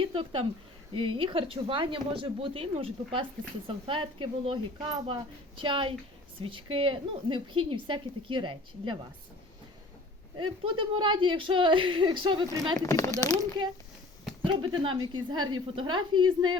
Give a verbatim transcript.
діток, там і харчування може бути, і можуть попасти салфетки вологі, кава, чай, свічки, ну, необхідні всякі такі речі для вас. Будемо раді, якщо, якщо ви приймете ті подарунки, зробите нам якісь гарні фотографії з ними.